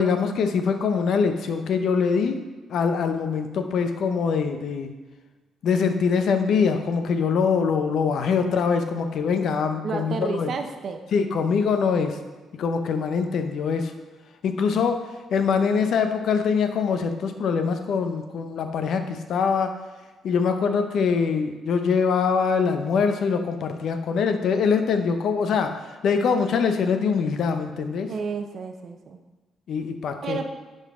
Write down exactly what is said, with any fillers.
digamos que sí fue como una lección que yo le di al, al momento pues como de, de, de sentir esa envidia, como que yo lo, lo, lo bajé otra vez, como que venga, lo aterrizaste. No sí, conmigo no es, y como que el man entendió eso. Incluso el man en esa época él tenía como ciertos problemas con, con la pareja que estaba, y yo me acuerdo que yo llevaba el almuerzo y lo compartía con él, entonces él entendió como, o sea, le di como muchas lecciones de humildad, ¿me entendés? Sí, sí, sí, sí. ¿Y, y para qué? Pero